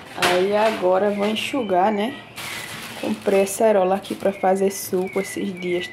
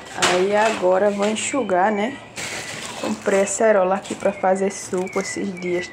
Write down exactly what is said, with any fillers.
Aí agora eu vou enxugar, né? Comprei acerola aqui pra fazer suco esses dias.